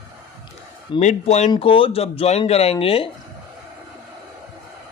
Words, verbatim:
mid point को जब join कराएंगे